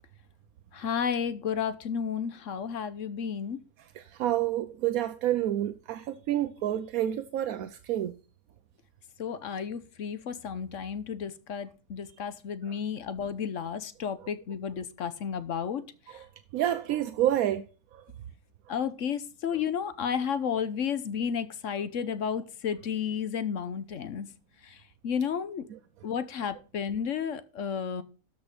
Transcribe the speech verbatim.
Hi, good afternoon. How have you been? How good afternoon. I have been good. Thank you for asking. So, are you free for some time to discuss discuss with me about the last topic we were discussing about? Yeah, please go ahead. Okay, so you know, I have always been excited about cities and mountains. You know, what happened? Uh,